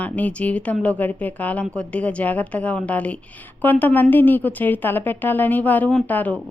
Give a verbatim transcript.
నీ జీవితంలో గడిపే కాలం కొద్దిగా జాగ్రత్తగా ఉండాలి. కొంతమంది నీకు చెడు తలపెట్టాలని వారు ఉంటారు.